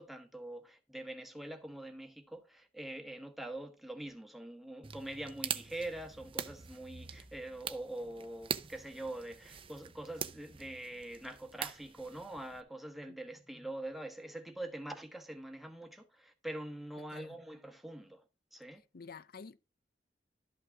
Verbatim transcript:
tanto de Venezuela como de México, eh, he notado lo mismo, son un- comedia muy ligera, son cosas muy, eh, o, o, qué sé yo, de cos- cosas de, de narcotráfico, ¿no? A cosas del, del estilo, de, ¿no? Ese, ese tipo de temáticas se manejan mucho, pero no Ok. algo muy profundo, ¿sí? Mira, hay